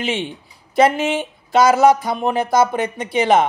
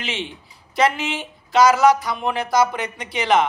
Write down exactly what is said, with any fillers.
त्यांनी कारला थांबवण्याचा प्रयत्न केला.